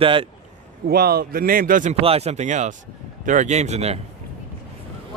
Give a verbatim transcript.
that while the name does imply something else, there are games in there.